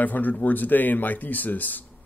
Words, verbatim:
five hundred words a day in my thesis.